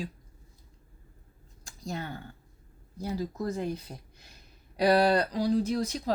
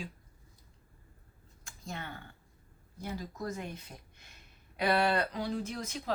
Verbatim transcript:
Il y a un, il y a de cause à effet. Euh, on nous dit aussi qu'on